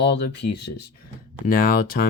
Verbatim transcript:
all the pieces. Now time